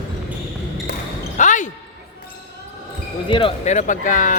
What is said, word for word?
Ay! two zero. Pero pagka